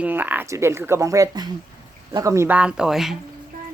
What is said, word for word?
จุดเด่นคือกระบองเพชรแล้วก็มีบ้านตัว